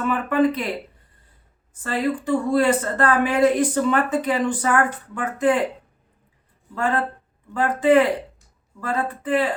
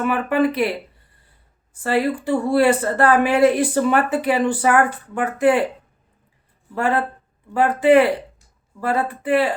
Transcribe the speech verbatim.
समर्पण के संयुक्त हुए सदा मेरे इस मत के अनुसार बरते बरत बरते बरतते